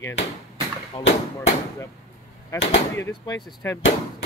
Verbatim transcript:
Again, I'll roll some more bugs up. As you can see, this place is ten bucks.